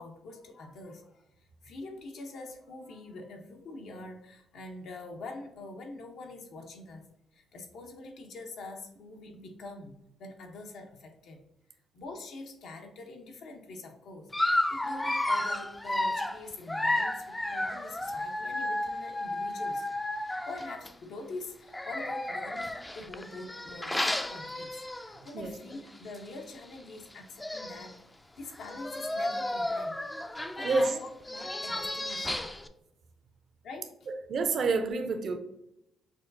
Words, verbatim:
outwards to others. Freedom teaches us who we who we are, and uh, when uh, when no one is watching us. Responsibility teaches us who we become when others are affected. Both shapes character in different ways, of course. Ignoring either uh, creates imbalance within the society and within the individuals. Perhaps growth is all about learning to hold both conflicts. And I Yes. think the real challenge is accepting that this balance is never permanent. And Yes. life not a destination, right? Yes, I agree with you.